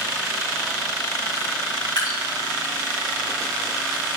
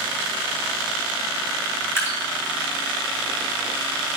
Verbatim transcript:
(no speech)